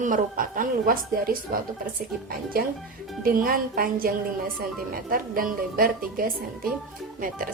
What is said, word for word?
merupakan luas dari suatu persegi panjang dengan panjang lima sentimeter dan lebar tiga sentimeter.